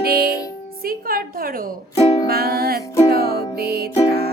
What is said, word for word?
রে সি কর ধরো, মা তবে তা